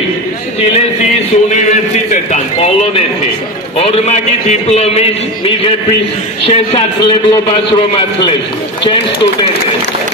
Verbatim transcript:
Silesiis უნივერსიტეტთან პოლონეთი ორმაგი დიპლომის მიღების შესაძლებლობას რომ აძლევს ჩემს სტუდენტებს.